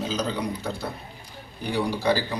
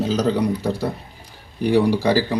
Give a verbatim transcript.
ಎಲ್ಲರ ಗಮನಕ್ಕೆ ತರ್ತಾ ಈಗ ಒಂದು ಕಾರ್ಯಕ್ರಮ